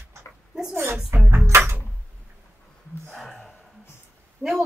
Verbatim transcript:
This one looks starting. Ne oldu?